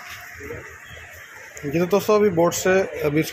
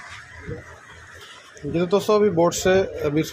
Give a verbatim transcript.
जी तो दोस्तों अभी बोट से अभी